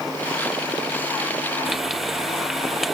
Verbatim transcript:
(no speech)